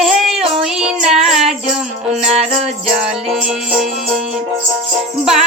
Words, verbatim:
ওই না যমুনার জলে।